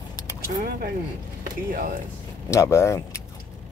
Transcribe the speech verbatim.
I don't know if I can eat all this. Not bad.